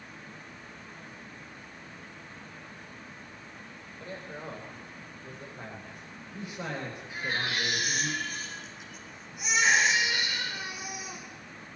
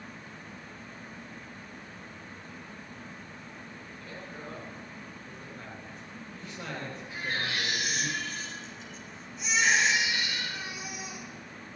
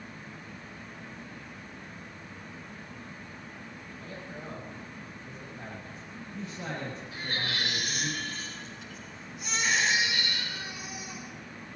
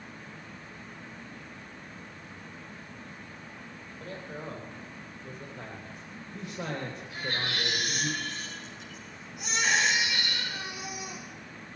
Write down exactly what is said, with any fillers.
After all, this is paradise. Be silent, said Andre.